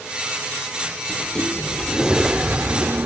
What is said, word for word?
(no speech)